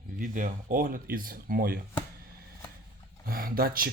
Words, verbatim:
відеоогляд із Моя. Датчик